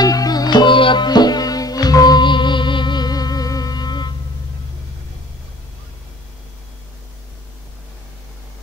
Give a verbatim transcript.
(no speech)